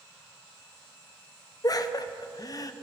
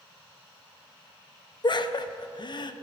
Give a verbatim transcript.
(no speech)